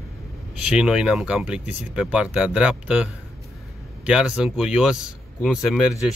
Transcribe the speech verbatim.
Și noi ne-am cam plictisit pe partea dreaptă. Chiar sunt curios cum se merge